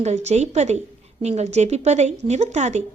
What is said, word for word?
நீங்கள் ஜெயிப்பதை நீங்கள் ஜெபிப்பதை நிறுத்தாதே.